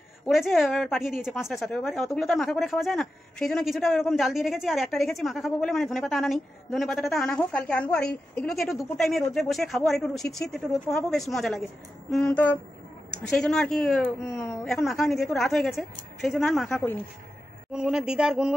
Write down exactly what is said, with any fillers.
পড়েছে, এবার পাঠিয়ে দিয়েছে পাঁচটা ছটা। এবার অতগুলো তো মাখা করে খাওয়া যায় না, সেই জন্য কিছুটা এরকম জাল দিয়ে রেখেছি, আর একটা রেখেছি মাখা খাবো বলে, মানে ধনেপাতা আনা নেই, ধনেপাতাটা আনা হোক, কালকে আনবো। আর এগুলোকে একটু দুপুর টাইমে রোদ্রে বসে খাবো, আর একটু শীত শীত একটু রোদ পোহাবো, বেশ মজা লাগে। তো সেই জন্য আর কি এখন মাখা হয়নি, যেহেতু রাত হয়ে গেছে সেই জন্য আর মাখা করিনি। গুনগুনের দিদার গুনগুন